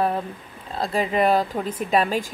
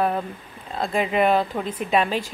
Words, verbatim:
अगर थोड़ी सी डैमेज